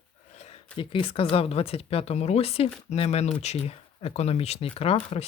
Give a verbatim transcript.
який сказав у двадцять п'ятому році неминучий економічний крах Росії.